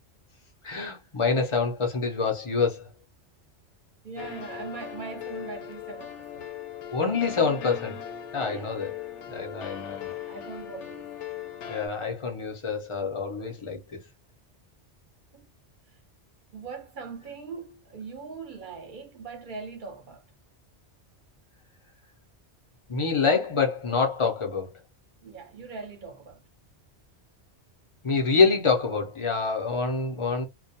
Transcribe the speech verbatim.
Minus seven percentage was yours. Yeah, yeah. And my my phone battery is seven percent. Only seven percent. Yeah, I know that. I know, I know, I know. iPhone boys. Yeah, iPhone users are always like this. What's something you like but rarely talk about? Me like but not talk about. Yeah, you rarely talk about. Me really talk about. Yeah, one one.